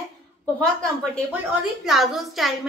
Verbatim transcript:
बहुत कंफर्टेबल और ये प्लाजो स्टाइल में